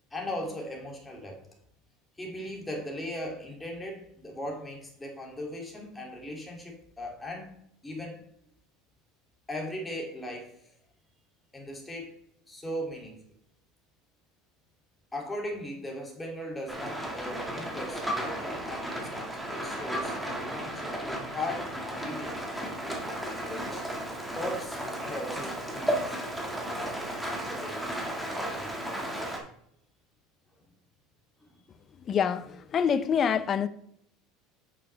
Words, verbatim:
and also emotional depth. He believed that the layer intended the- what makes the conservation and relationship uh, and even everyday life in the state so meaningful. Accordingly, the West Bengal does not uh, impress local artists. It shows potential, heart, even rich, thoughts, and also peace are available. Yeah, and let me add another